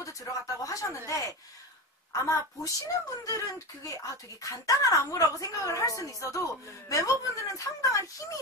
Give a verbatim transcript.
들어갔다고 하셨는데 네. 아마 보시는 분들은 그게 아 되게 간단한 안무라고 생각을 할 수는 있어도 네. 멤버분들은 상당한 힘이